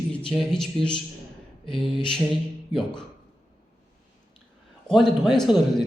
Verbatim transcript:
ilke, hiçbir e, şey yok. O halde doğa yasaları